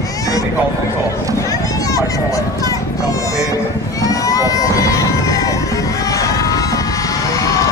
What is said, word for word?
这个高分手，快冲位，高分飞，高分飞。